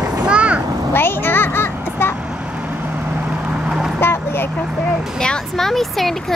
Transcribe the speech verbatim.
Mom. Wait, uh, uh, stop. Stop, we gotta cross the road. Now it's Mommy's turn to come.